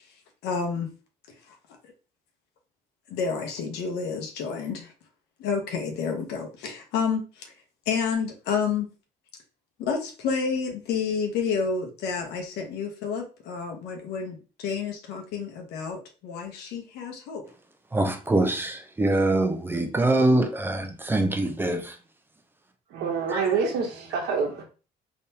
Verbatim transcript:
Um, there I see Julia is joined. Okay, there we go. Um, and um, let's play the video that I sent you, Philip, uh, when, when Jane is talking about why she has hope. Of course, here we go, and thank you, Bev. My reasons for hope